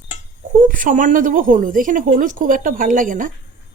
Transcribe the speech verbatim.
খুব সামান্য দেবো হলুদ। এখানে হলুদ খুব একটা ভাল লাগে না,